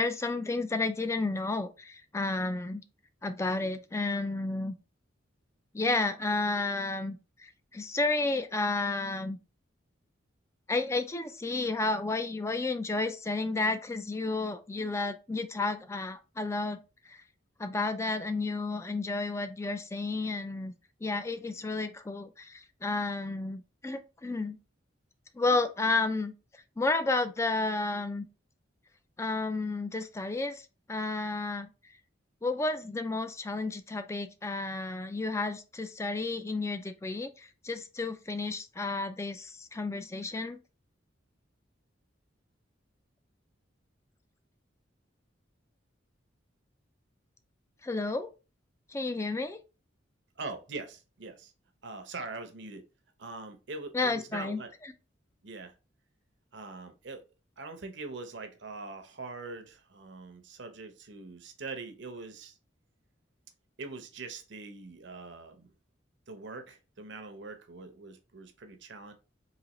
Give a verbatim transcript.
There's some things that I didn't know um about it. And yeah, um history, um I I can see how why you why you enjoy studying that, because you you let you talk uh, a lot about that, and you enjoy what you're saying. And yeah, it, it's really cool. um well, um more about the um, um the studies. uh what was the most challenging topic uh you had to study in your degree, just to finish uh this conversation? Hello, can you hear me? Oh, yes, yes. Uh, sorry, I was muted. Um, it was No, it it's was not fine. like yeah. Um, it I don't think it was like a hard um subject to study. It was it was just the um the work, the amount of work was was, was pretty challenge